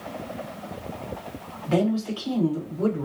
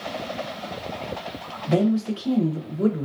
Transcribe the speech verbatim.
Then was the king would